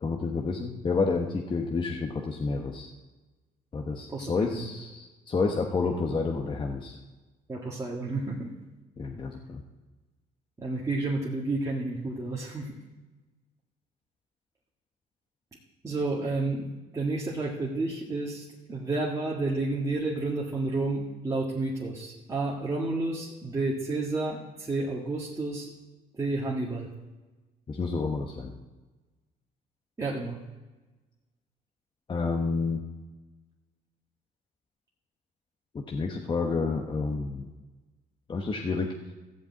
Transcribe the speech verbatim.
Kann man das noch wissen? Wer war der antike griechische Gott des Meeres? War das Zeus, Zeus, Apollo, Poseidon oder Hermes? Ja, Poseidon. Ja, ja, super. Ja, mit griechischer Mythologie kenne ich mich gut aus. So, ähm, der nächste Frage für dich ist, wer war der legendäre Gründer von Rom laut Mythos? A. Romulus, B. Caesar, C. Augustus, D. Hannibal. Das muss Romulus sein. Ja, genau. Ähm, gut, die nächste Frage, ähm, das ist schwierig.